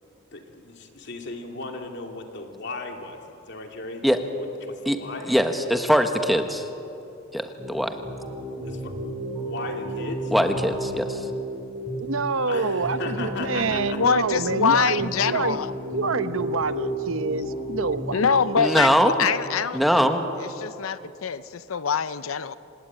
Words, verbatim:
The, so you say you wanted to know what the why was. Is that right, Jerry? Yeah. What, what's the why? Yes, as far as the kids. Yeah, the why. As far, why the kids? Why the kids, yes. No, I man, or no, just man, why in general. You already do why the kids. No, why. No, but no, I, I, I don't no. It's just not the kids. It's just the why in general.